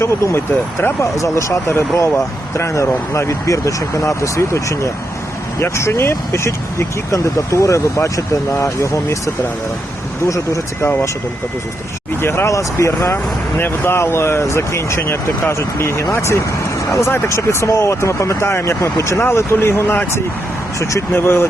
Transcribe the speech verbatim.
Що ви думаєте, треба залишати Реброва тренером на відбір до чемпіонату світу чи ні? Якщо ні, пишіть, які кандидатури ви бачите на його місце тренера. Дуже-дуже цікава ваша думка. До зустрічі. Відіграла збірна, невдале закінчення, як то кажуть, Ліги Націй. Але знаєте, якщо підсумовувати, ми пам'ятаємо, як ми починали ту Лігу Націй, що чуть не вилетіли.